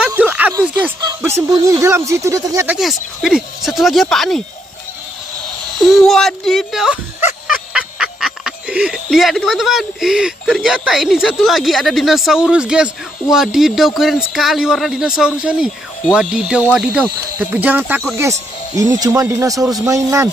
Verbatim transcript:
Betul abis guys, bersembunyi di dalam situ dia ternyata guys. Widih, satu lagi apa nih? Wadidaw. Lihat teman-teman, ternyata ini satu lagi ada dinosaurus guys. Wadidaw, keren sekali warna dinosaurusnya nih. Wadidaw, wadidaw. Tapi jangan takut guys, ini cuma dinosaurus mainan.